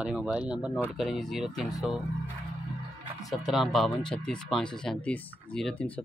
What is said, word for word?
हमारे mobile number note करेंगे zero तीन सौ सत्रह बावन छत्तीस पाँच सौ सैंतीस ज़ीरो तीन सौ